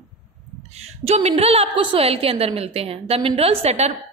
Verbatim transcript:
जो मिनरल आपको सोयल के अंदर मिलते हैं, द मिनरल्स दैट आर